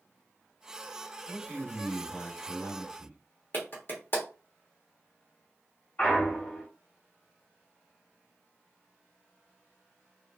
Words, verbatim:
What do you mean by calamity?